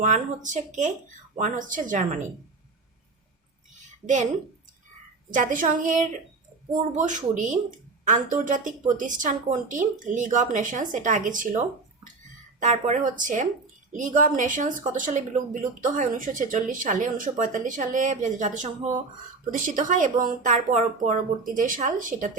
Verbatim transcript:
One হচ্ছে কে, one হচ্ছে Germany. দেন জাতিসংঘের পূর্বসূরি আন্তর্জাতিক প্রতিষ্ঠান কোনটি? লিগ অফ নেশনস, এটা আগে ছিল। তারপরে হচ্ছে লিগ অফ নেশনস কত সালে বিলুপ্ত হয়? উনিশশো ছেচল্লিশ সালে। উনিশশো পঁয়তাল্লিশ সালে জাতিসংঘ প্রতিষ্ঠিত হয় এবং তার পরবর্তী যে সাল সেটাতে